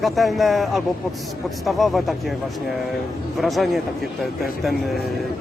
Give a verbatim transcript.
Bagatelne albo pod, podstawowe takie właśnie wrażenie, takie te, te, ten